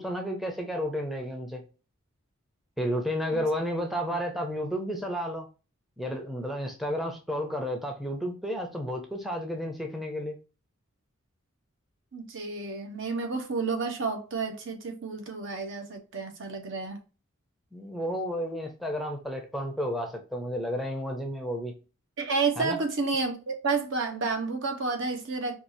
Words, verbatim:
सुना कि कैसे क्या रूटीन रहेगी उनसे। फिर रूटीन अगर वह नहीं बता पा रहे तो आप यूट्यूब की सलाह लो। यार मतलब इंस्टाग्राम स्क्रॉल कर रहे हो तो आप यूट्यूब पे, आज तो बहुत कुछ है आज के दिन सीखने के लिए। जी। नहीं, मेरे को फूलों का शौक तो है, अच्छे अच्छे फूल तो उगाए जा सकते हैं ऐसा लग रहा है। वो वही इंस्टाग्राम प्लेटफॉर्म पे उगा सकते हो, मुझे लग रहा है इमोजी में वो भी। है ऐसा ना। कुछ नहीं है मेरे पास। बैम्बू का पौधा इसलिए रख